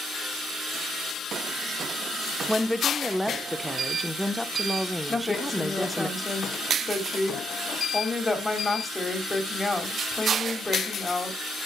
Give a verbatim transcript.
When Virginia left the carriage and went up to Laureen, Nothing she had no definite... said she, only that my master is breaking out, plainly breaking out